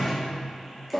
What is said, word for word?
(no speech)